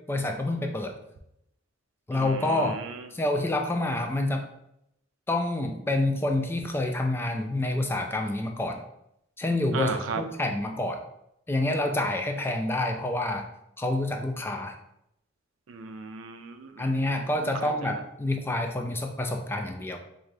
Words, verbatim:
บริษัทก็เพิ่งไปเปิดเราก็เซลล์ที่รับเข้ามามันจะต้องเป็นคนที่เคยทำงานในอุตสาหกรรมนี้มาก่อนเช่นอยู่บริษัทคู่แข่งมาก่อนอย่างเงี้ยเราจ่ายให้แพงได้เพราะว่าเขารู้จักลูกค้าอันนี้ก็จะต้องแบบรีควายคนมีประสบการณ์อย่างเดียว